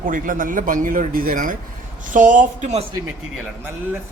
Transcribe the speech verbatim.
കൂടിയിട്ടുള്ള നല്ല ഭംഗിയുള്ള ഒരു ഡിസൈനാണ്. സോഫ്റ്റ് മസ്ലിൻ മെറ്റീരിയലാണ്, നല്ല